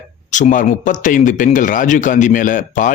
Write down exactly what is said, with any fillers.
சுமார் முப்பத்தைந்து பெண்கள் ராஜீவ்காந்தி மேல